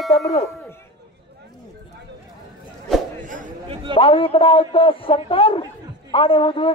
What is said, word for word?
डमरू डावीकडे आहे तो शंकर आणि उजवी